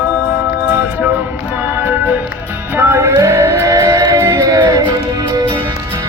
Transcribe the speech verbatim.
정말 나에게